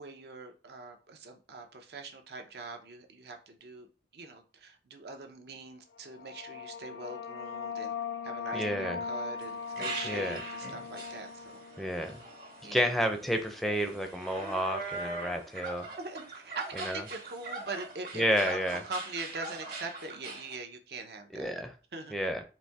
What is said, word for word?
where you're uh, it's a, a professional type job. You you have to do you know do other means to make sure you stay well groomed and have a nice Yeah. haircut and stay Yeah. shaved and stuff like that. So Yeah. You can't yeah, have a taper fade with like a mohawk and a rat tail, I, you I know? think you're cool, but if, if, if you're Yeah, a, a yeah. company that doesn't accept it, yeah, yeah, you can't have that. Yeah. Yeah.